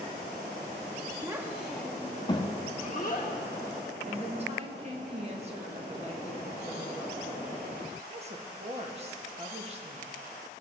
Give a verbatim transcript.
Yes, of course. Other things.